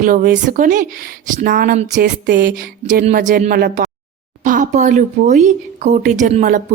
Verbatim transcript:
లో వేసుకొని స్నానం చేస్తే జన్మ జన్మల పాపాలు పోయి కోటి జన్మల